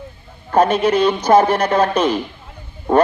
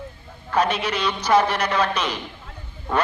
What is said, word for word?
Kanigiri incharge అయినటువంటి